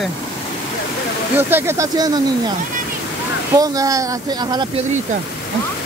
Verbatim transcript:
¿Y usted qué está haciendo, niña? Ponga a, a, a jalar piedrita.